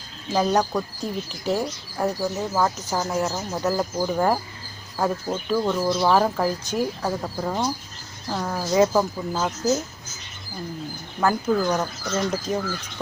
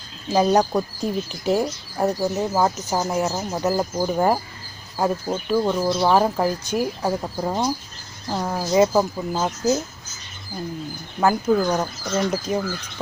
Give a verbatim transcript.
நல்லா கொத்தி விட்டுட்டு அதுக்கு வந்து மாட்டு சாண உரம் முதல்ல போடுவேன். அது போட்டு ஒரு ஒரு வாரம் கழித்து அதுக்கப்புறம் வேப்பம் புண்ணாக்கு, மண்புழு உரம் ரெண்டுத்தையும் மிக்ஸ்